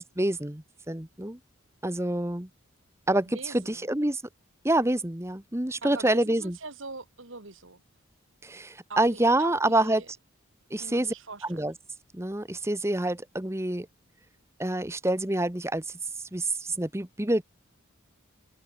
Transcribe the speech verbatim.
Wesen sind, ne? Also aber gibt's für dich Wesen? irgendwie so ja, Wesen, ja, mhm, Aber spirituelle Wesen sind's Wesen. ja so sowieso. Auch Äh, die ja, auch aber die, halt ich die sehe man sie sich vorstellt. anders, ne? Ich sehe sie halt irgendwie äh, ich stelle sie mir halt nicht als jetzt, wie's wie's in der Bi Bibel